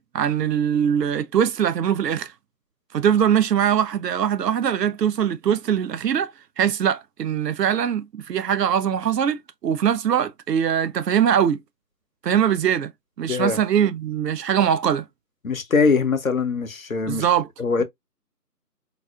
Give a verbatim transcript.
عن ال الtwist اللي هتعمله في الآخر، فتفضل ماشي معاه واحدة، واحدة، واحدة لغاية توصل للtwist اللي الأخيرة، تحس لأ إن فعلًا في حاجة عظمة حصلت، وفي نفس الوقت هي أنت فاهمها أوي، فاهمها بزيادة، مش ياه! مثلًا إيه، مش حاجة معقدة. مش تايه مثلًا، مش مش بالضبط. هو